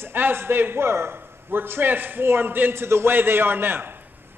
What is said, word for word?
as they were, were transformed into the way they are now.